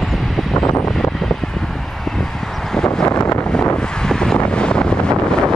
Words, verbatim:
(no speech)